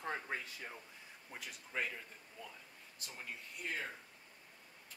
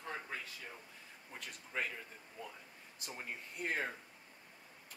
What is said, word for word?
current ratio, which is greater than one. So when you hear